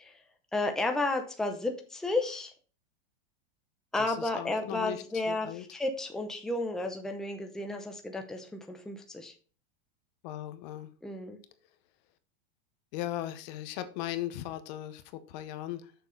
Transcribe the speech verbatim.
Äh, er war zwar siebzig Das ist aber auch er noch war nicht so sehr alt. fit und jung. Also, wenn du ihn gesehen hast, hast du gedacht, er ist fünfundfünfzig. Wow, wow. Mhm. Ja, ich ich habe meinen Vater vor paar Jahren